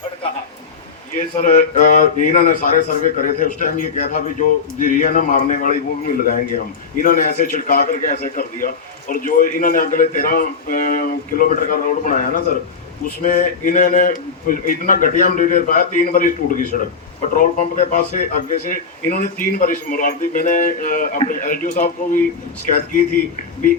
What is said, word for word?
ये सर इन्होंने सारे सर्वे करे थे, उस टाइम ये कहा था भी जो गिरी है ना मारने वाली वो भी लगाएंगे हम। इन्होंने ऐसे छिड़का करके ऐसे कर दिया। और जो इन्होंने अगले तेरह किलोमीटर का रोड बनाया ना सर, उसमें इन्होंने इतना घटिया मटीरियल पाया, तीन बार टूट गई सड़क। पेट्रोल पंप के पास से आगे से इन्होंने तीन बार इस मुराद दी। मैंने अपने एस डी ओ साहब को भी शिकायत की थी भी